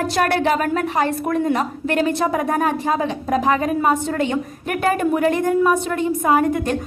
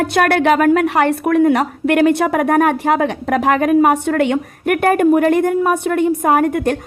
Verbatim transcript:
Machad government ഹൈസ്കൂളിൽ നിന്ന് വിരമിച്ച പ്രധാന അധ്യാപകൻ പ്രഭാകരൻ മാസ്റ്ററുടെയും റിട്ടയർഡ് മുരളീധരൻ മാസ്റ്ററുടെയും സാന്നിധ്യത്തിൽ